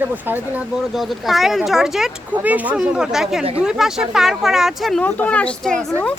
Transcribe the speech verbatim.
Payel georgette খুবই সুন্দর, দেখেন দুই পাশে পার করা আছে, নতুন আসছে এগুলো।